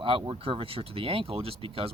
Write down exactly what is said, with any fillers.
outward curvature to the ankle just because